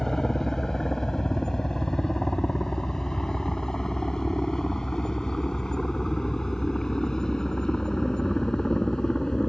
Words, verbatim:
(no speech)